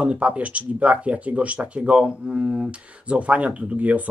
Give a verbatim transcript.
papież, czyli brak jakiegoś takiego mm, zaufania do drugiej osoby.